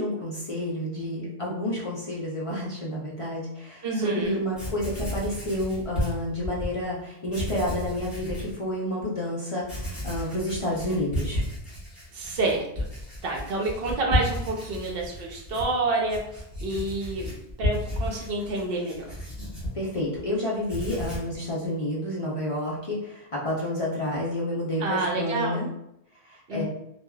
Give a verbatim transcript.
um conselho de alguns conselhos, eu acho, na verdade, sobre Uhum. uma coisa que apareceu, hã, de maneira inesperada na minha vida, que foi uma mudança, hã, para os Estados Unidos. Certo. Tá, então me conta mais um pouquinho da sua história e para eu conseguir entender melhor. Perfeito. Eu já vivi, hã, nos Estados Unidos, em Nova York, há quatro anos atrás, e eu me mudei pra Ah, Espanha. legal. É Hum.